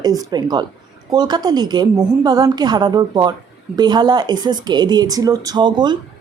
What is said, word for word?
East Bengal. Kolkata লিগে মোহনবাগানকে হারানোর পর বেহালা এসএসকে দিয়েছিল ছ গোল।